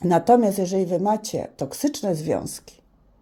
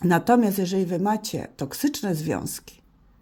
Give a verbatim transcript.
Natomiast jeżeli wy macie toksyczne związki,